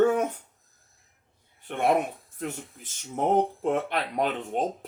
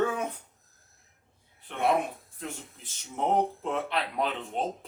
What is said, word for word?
So I don't physically smoke, but I might as well